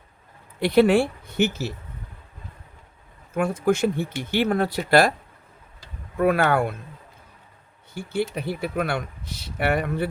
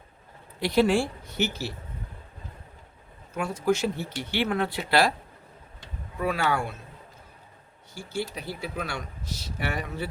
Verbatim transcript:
এখানে হি কি, তোমার কাছে কোয়েশ্চেন হি কি? হি মানে হচ্ছে একটা প্রোনাউন, হি কি একটা হি একটা প্রোনাউন। আমি যদি